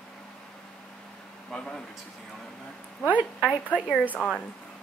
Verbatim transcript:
Why do I have a T T on it now? What? I put yours on.